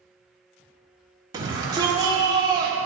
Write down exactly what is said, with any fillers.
Come on!